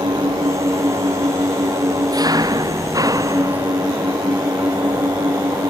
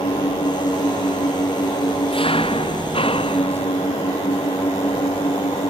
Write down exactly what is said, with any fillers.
(no speech)